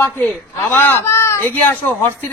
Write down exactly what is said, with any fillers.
বাবা এগিয়ে আসো হর্ষ